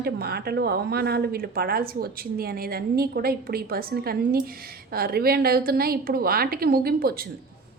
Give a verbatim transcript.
అంటే మాటలు అవమానాలు వీళ్ళు పడాల్సి వచ్చింది అనేది అన్నీ కూడా ఇప్పుడు ఈ పర్సన్కి అన్నీ రివైండ్ అవుతున్నాయి. ఇప్పుడు వాటికి ముగింపు వచ్చింది.